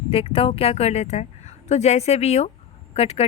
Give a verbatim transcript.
देखता हूँ क्या कर लेता है। तो जैसे भी हो कट कट